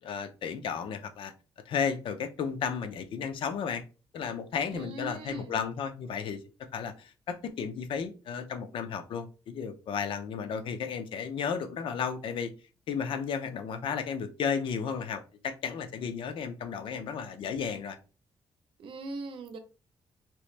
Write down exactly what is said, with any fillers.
ờ, tuyển chọn nè, hoặc là, ờ, thuê từ các trung tâm mà dạy kỹ năng sống á bạn. Tức là một tháng thì mình cho là thuê một Ừm. lần thôi, như vậy thì có thể là rất tiết kiệm chi phí, ơ, trong một năm học luôn, chỉ được vài lần nhưng mà đôi khi các em sẽ nhớ được rất là lâu. Tại vì khi mà tham gia hoạt động ngoại khóa là các em được chơi nhiều hơn là học, thì chắc chắn là sẽ ghi nhớ các em trong đầu các em rất là dễ dàng rồi. Ừm, được.